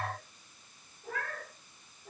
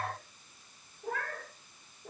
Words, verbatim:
(no speech)